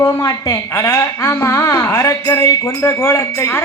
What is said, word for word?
போக மாட்டேன். ஆனா ஆமா அரக்கனை கொன்ற கோலத்தை